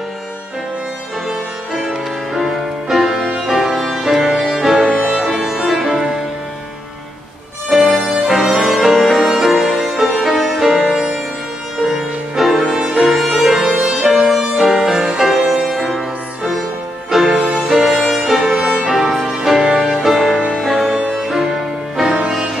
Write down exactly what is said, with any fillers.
(no speech)